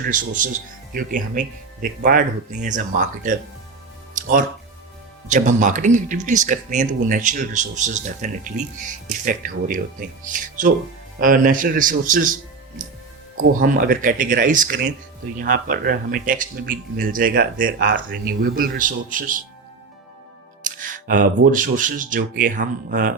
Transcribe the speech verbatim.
Resources जो कि हमें रिक्वायर्ड होते हैं एज अ मार्केटर। और जब हम मार्केटिंग एक्टिविटीज़ करते हैं तो वो नेचुरल रिसोर्सेज डेफिनेटली इफ़ेक्ट हो रहे होते हैं। सो नेचुरल रिसोर्सेज को हम अगर कैटेगराइज करें तो यहाँ पर हमें टेक्स्ट में भी मिल जाएगा, देयर आर रिन्यूएबल रिसोर्सेज, वो रिसोर्सेज जो कि हम uh,